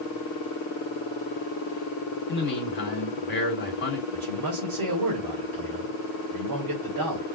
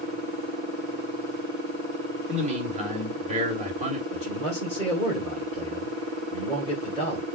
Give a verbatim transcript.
In the meantime, bear thy punishment, but you mustn't say a word about it, Plato, or you won't get the dollar.